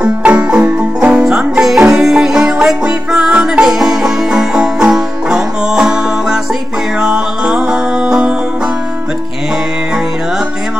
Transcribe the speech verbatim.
Someday he'll wake me from the dead. No more will I sleep here all alone, but carried up to him